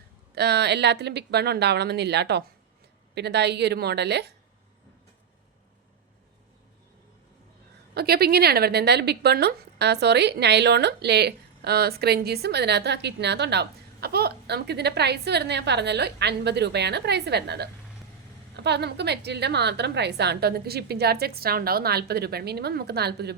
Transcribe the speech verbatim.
എല്ലാത്തിലും big bun ഉണ്ടാവണമെന്നില്ല കേട്ടോ. പിന്നെ ഇതാ ഈ ഒരു മോഡല്. ഓക്കെ, അപ്പോൾ ഇങ്ങനെയാണ് വരുന്നത്. എന്തായാലും ബിഗ് ബണ്ണും സോറി നൈലോണും ലേ സ്ക്രഞ്ചീസും അതിനകത്ത് ആ കിറ്റിനകത്ത് ഉണ്ടാവും. അപ്പോൾ നമുക്കിതിൻ്റെ പ്രൈസ് വരുന്നത് ഞാൻ പറഞ്ഞല്ലോ അൻപത് രൂപയാണ് പ്രൈസ് വരുന്നത്. അപ്പോൾ അത് നമുക്ക് മെറ്റീരിയലിൻ്റെ മാത്രം പ്രൈസാണ് കേട്ടോ. നിങ്ങൾക്ക് ഷിപ്പിംഗ് ചാർജ് എക്സ്ട്രാ ഉണ്ടാവും നാൽപ്പത് രൂപയാണ്. മിനിമം നമുക്ക് നാൽപ്പത് രൂപ